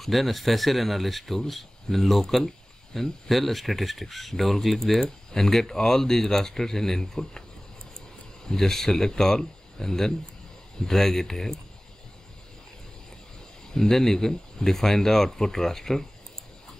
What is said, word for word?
then a spatial analysis tools, then local, and cell statistics. Double click there and get all these rasters in input. Just select all and then drag it here. And then you can define the output raster.